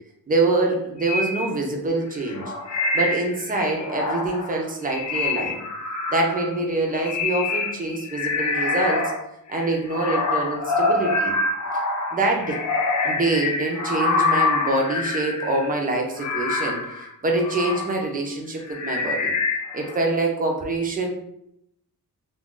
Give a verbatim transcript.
There were there was no visible change, but inside everything felt slightly aligned. That made me realize we often chase visible results and ignore internal stability. That d- day didn't change my body shape or my life situation, but it changed my relationship with my body. It felt like cooperation